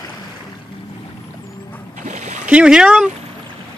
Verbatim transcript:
Can you hear him?